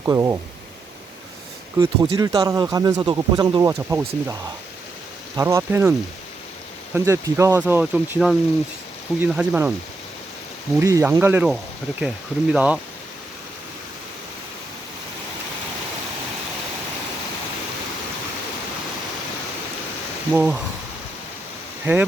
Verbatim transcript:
고요. 그 토지를 따라서 가면서도 그 포장도로와 접하고 있습니다. 바로 앞에는 현재 비가 와서 좀 지난 후긴 하지만은 물이 양갈래로 이렇게 흐릅니다. 뭐 해발